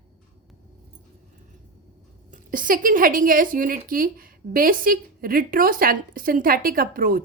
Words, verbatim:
Second heading है इस unit की, बेसिक रिट्रो सिंथेटिक अप्रोच।